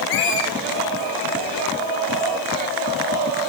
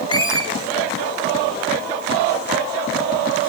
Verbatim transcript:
(no speech)